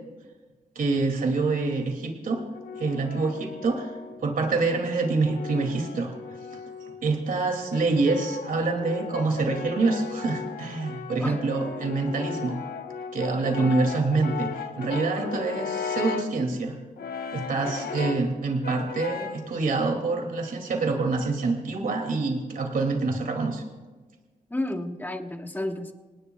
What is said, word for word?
que salió de Egipto, el antiguo Egipto, por parte de Hermes de Trimegistro. Estas leyes hablan de cómo se rige el universo. Por ejemplo, el mentalismo, que habla que el universo es mente. En realidad esto es pseudociencia. Estás eh, en parte estudiado por la ciencia, pero por una ciencia antigua y actualmente no se reconoce. Mm, ya, interesantes.